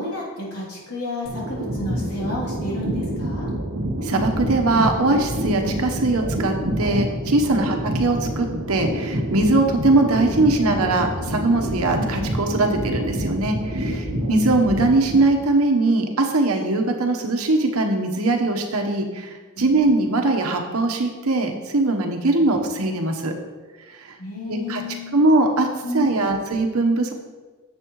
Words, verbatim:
どうやって家畜や作物の世話をしているんですか？砂漠ではオアシスや地下水を使って小さな畑を作って水をとても大事にしながら作物や家畜を育てているんですよね。水を無駄にしないために朝や夕方の涼しい時間に水やりをしたり、地面に藁や葉っぱを敷いて水分が逃げるのを防いでます。で家畜も暑さや水分不足